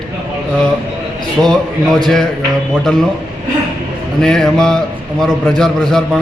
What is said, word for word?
સોનો છે બોટલનો અને એમાં અમારો પ્રચાર પ્રસાર પણ